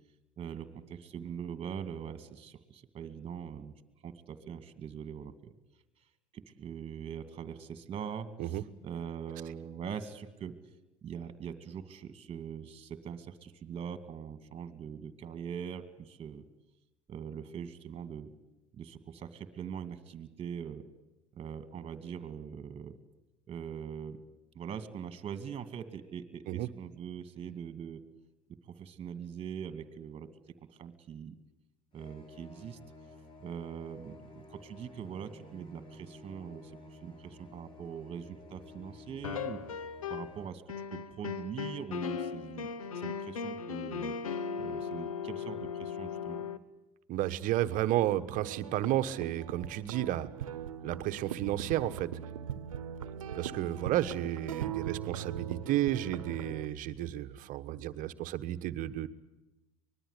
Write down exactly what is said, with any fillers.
Heu, le contexte global, heu, ouais, c'est sûr que c'est pas évident, heu, je comprends tout à fait, hein. Je suis désolé, voilà, que que tu aies à traverser cela. Mmh mh. Heu, Merci. ouais, c'est sûr qu'il y a il y a toujours che ce cette incertitude-là quand on change de de carrière, plus, heu heu, le fait justement de de se consacrer pleinement à une activité, heu heu, on va dire, heu heu, voilà, ce qu'on a choisi en fait et et et Mmh et ce qu'on mh. veut essayer de de de professionnaliser avec, heu, voilà, toutes les contraintes qui, heu, qui existent. Hem, quand tu dis que, voilà, tu te mets de la pression, heu, c'est plus une pression par rapport aux résultats financiers ou par rapport à ce que tu peux produire ou c'est c'est une pression que, heu, c'est quelle sorte de pression justement? Bah, je dirais vraiment, heu, principalement, c'est comme tu dis la la pression financière, en fait. Parce que voilà, j'ai des responsabilités, j'ai des j'ai des, heu, enfin, on va dire des responsabilités de de